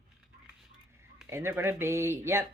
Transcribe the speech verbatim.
And they're going to be, yep,